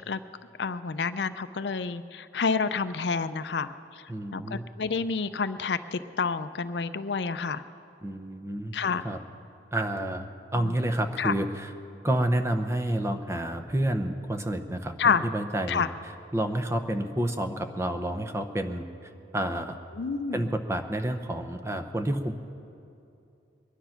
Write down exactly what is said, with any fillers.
แล้ว ก อ่า หัวหน้างานเขาก็เลยให้เราทำแทนน่ะค่ะ อืแล้วก็ไม่ม ได้มีคอนแท็กต์ติดต่อกันไว้ด้วยอะค่ะ อืม ค่ะ ครับ อ่า เอางี้เลยครับ คค่ืะ อก็แนะนำให้ลองหาเพื่อนคนสนิทนะครับ คคน่ะ ที่ไว้ใจ ค่ะ ลองให้เขาเป็นคู่ซ้อมกับเรา ลองให้เขาเป็น อ่า อืเป็นม บทบาทในเรื่องของ อ่า คนที่คุม